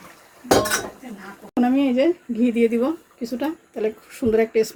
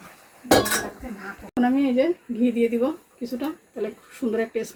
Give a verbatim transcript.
এখন আমি এই যে ঘি দিয়ে দিব কিছুটা, তাহলে সুন্দর একটা